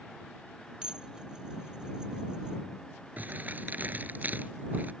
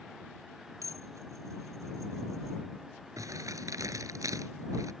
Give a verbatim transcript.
(no speech)